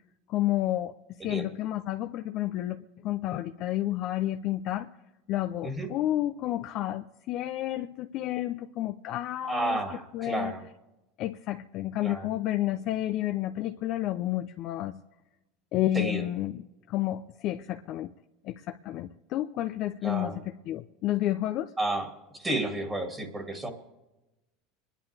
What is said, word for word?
como siento que Genial. más hago, porque, por ejemplo, lo que te contaba ahorita de dibujar y de pintar, lo hago, Ujú. uh, como cada cierto tiempo, como cada vez que Ah, puedo. claro, Exacto, en cambio, claro. como ver una serie, ver una película, lo hago mucho más, Seguido, em, como sí, exactamente, exactamente. ¿Tú cuál crees que es más claro. efectivo? ¿Los videojuegos? Ah, sí, los videojuegos, sí, porque son